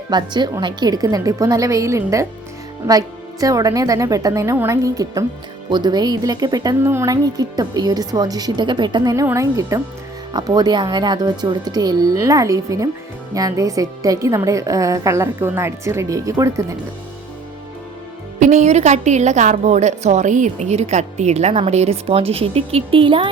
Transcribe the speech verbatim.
വച്ച് ഉണക്കി എടുക്കുന്നുണ്ട്. ഇപ്പോൾ നല്ല വെയിലുണ്ട്, വച്ച ഉടനെ തന്നെ പെട്ടെന്ന് തന്നെ ഉണങ്ങി കിട്ടും. പൊതുവേ ഇതിലൊക്കെ പെട്ടെന്ന് ഉണങ്ങി കിട്ടും, ഈ ഒരു സ്പോഞ്ച് ഷീറ്റൊക്കെ പെട്ടെന്ന് തന്നെ ഉണങ്ങി കിട്ടും. അപ്പോൾ അതേ അങ്ങനെ അത് വെച്ച് കൊടുത്തിട്ട് എല്ലാ ലീഫിനും ഞാൻ അതേ സെറ്റാക്കി നമ്മുടെ കളറൊക്കെ ഒന്ന് അടിച്ച് റെഡിയാക്കി കൊടുക്കുന്നുണ്ട്. പിന്നെ ഈ ഒരു കട്ടിയുള്ള കാർഡ്ബോർഡ് സോറി ഈ ഒരു കട്ടിയുള്ള നമ്മുടെ ഈ ഒരു സ്പോഞ്ച് ഷീറ്റ് കിട്ടിയില്ല